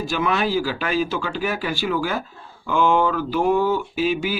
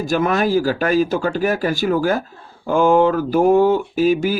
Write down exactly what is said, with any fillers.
जमा है, ये घटा, ये तो कट गया, कैंसिल हो गया, और दो ए बी